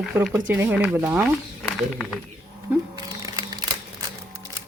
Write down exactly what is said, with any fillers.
ਉੱਪਰ ਉੱਪਰ ਚਿਣੇ ਹੋਏ ਨੇ ਬਦਾਮ।